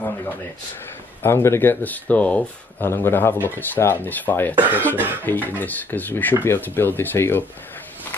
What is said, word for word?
I've only got this. I'm going to get the stove and I'm going to have a look at starting this fire to get some heat in this, because we should be able to build this heat up.